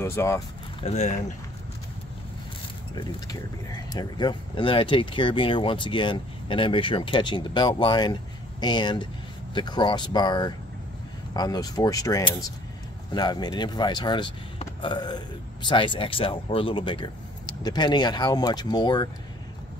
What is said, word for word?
goes off, and then what do I do with the carabiner? There we go. And then I take the carabiner once again, and I make sure I'm catching the belt line and the crossbar on those four strands. And now I've made an improvised harness, uh, size X L or a little bigger. Depending on how much more